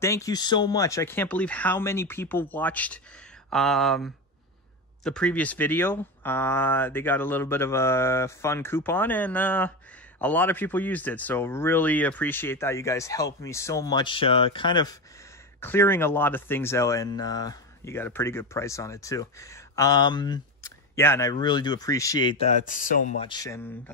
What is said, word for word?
thank you so much. I can't believe how many people watched um, the previous video. Uh, they got a little bit of a fun coupon, and uh, a lot of people used it. So really appreciate that. You guys helped me so much, uh, kind of clearing a lot of things out, and uh, you got a pretty good price on it too. Um, yeah, and I really do appreciate that so much. And